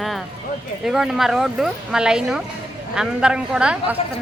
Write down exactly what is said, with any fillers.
ఇదిగోండి మా రోడ్డు, మా లైను, అందరం కూడా వస్తున్నాం.